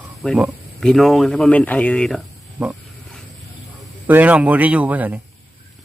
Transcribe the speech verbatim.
เป็นพี่น้องแล้วบ่แม่นไอ้เอ้ยดอกบ่เอ้ยน้องบ่ได้อยู่บ่ซั่นนี่